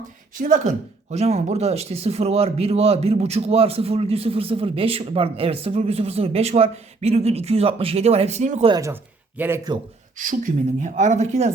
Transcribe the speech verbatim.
Şimdi bakın hocam burada işte sıfır var, bir var, bir buçuk var, sıfır virgül sıfır sıfır beş pardon evet sıfır virgül sıfır sıfır beş var, bir virgül iki yüz altmış yedi var. Hepsini mi koyacağız? Gerek yok. Şu kümenin aradakiler